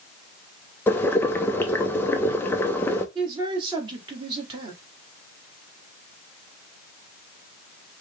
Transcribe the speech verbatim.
He is very subject to these attacks.